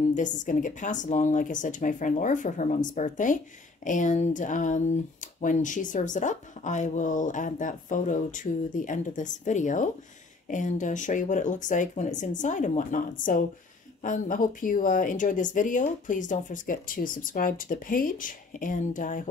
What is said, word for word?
This is going to get passed along, like I said, to my friend Laura for her mom's birthday. And um, when she serves it up, I will add that photo to the end of this video and uh, show you what it looks like when it's inside and whatnot. So um, I hope you uh, enjoyed this video. Please don't forget to subscribe to the page, and I hope